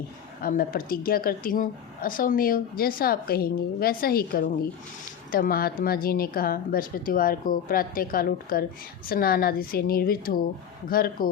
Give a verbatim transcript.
अब मैं प्रतिज्ञा करती हूँ, असौमेव, जैसा आप कहेंगे वैसा ही करूँगी। तब महात्मा जी ने कहा, बृहस्पतिवार को प्रातःकाल उठकर स्नान आदि से निवृत्त हो घर को